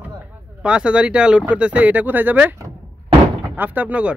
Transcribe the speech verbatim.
পাঁচ হাজার টাকা লোড করতেছে। এটা কোথায় যাবে? আফতাবনগর।